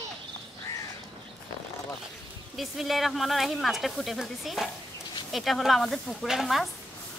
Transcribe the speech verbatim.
বিসমিল্লাহির রহমানির রহিম। মাছটা কুটে ফেলতেছি। এটা হলো আমাদের পুকুরের মাছ।